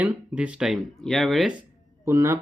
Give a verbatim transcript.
दिस time, यावेळेस पुन्हा